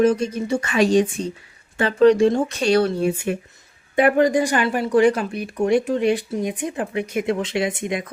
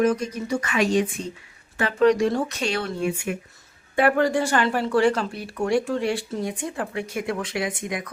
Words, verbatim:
ওকে কিন্তু খাইয়েছি, তারপরে দেন ও খেয়েও নিয়েছে। তারপরে দেন স্নান পান করে কমপ্লিট করে একটু রেস্ট নিয়েছে, তারপরে খেতে বসে গেছি। দেখো